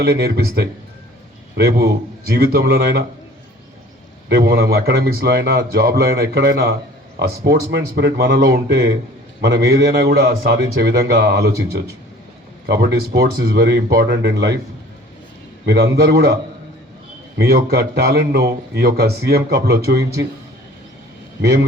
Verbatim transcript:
నేర్పిస్తాయి రేపు జీవితంలోనైనా, రేపు మనం అకాడమిక్స్లో అయినా, జాబ్లో అయినా, ఎక్కడైనా ఆ స్పోర్ట్స్మెన్ స్పిరిట్ మనలో ఉంటే మనం ఏదైనా కూడా సాధించే విధంగా ఆలోచించవచ్చు. కాబట్టి sports is very important in life. మీరందరూ కూడా మీ యొక్క టాలెంట్ను ఈ యొక్క సీఎం కప్లో చూపించి మేము